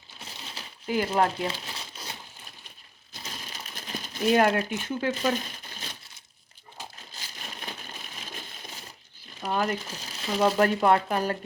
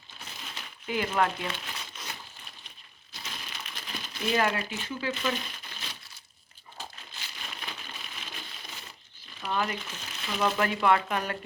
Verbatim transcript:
ਢੇਰ ਲੱਗ ਗਿਆ। ਇਹ ਆ ਗਿਆ ਟਿਸ਼ੂ ਪੇਪਰ। ਆਹ ਦੇਖੋ ਹੁਣ ਬਾਬਾ ਜੀ ਪਾਠ ਕਰਨ ਲੱਗੇ।